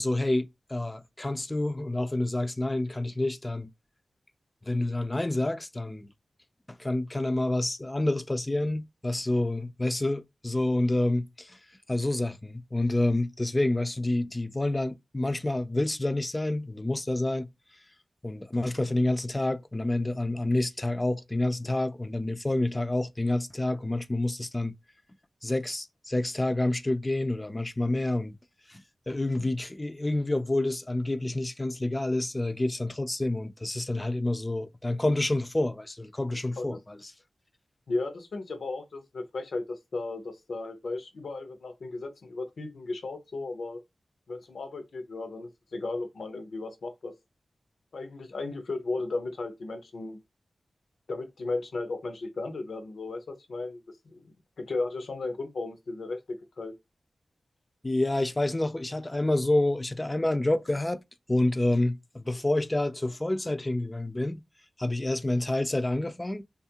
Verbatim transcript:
so: „Hey, äh, kannst du?“ Und auch wenn du sagst: „Nein, kann ich nicht“, dann wenn du dann „Nein“ sagst, dann kann kann da mal was anderes passieren, was so weißt du, so und, ähm also, so Sachen. Und, ähm, deswegen, weißt du, die die wollen dann manchmal willst du da nicht sein und du musst da sein und manchmal für den ganzen Tag und am Ende am am nächsten Tag auch den ganzen Tag und dann den folgenden Tag auch den ganzen Tag und manchmal muss es dann sechs sechs Tage am Stück gehen oder manchmal mehr und, äh, irgendwie kr irgendwie, obwohl das angeblich nicht ganz legal ist, äh, geht es dann trotzdem und das ist dann halt immer so dann kommt es schon vor, weißt du? Dann kommt es schon Aber vor, das weil es ja, das finde ich aber auch, das ist 'ne Frechheit, dass da dass da halt weißt, überall wird nach den Gesetzen übertrieben geschaut so, aber wenn's um Arbeit geht, ja, dann ist es egal, ob man irgendwie was macht, was eigentlich eingeführt wurde, damit halt die Menschen damit die Menschen halt auch menschlich behandelt werden, so. Weißt du, was ich meine? Das gibt ja hat ja schon seinen Grund, warum es diese Rechte gibt halt. Ja, ich weiß noch, ich hatte einmal so ich hatte einmal 'n Job gehabt und, ähm, bevor ich da zur Vollzeit hingegangen bin, habe ich erst mal in Teilzeit angefangen